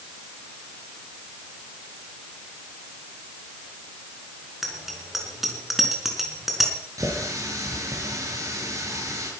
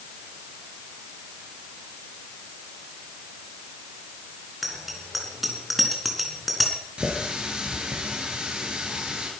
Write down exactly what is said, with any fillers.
(no speech)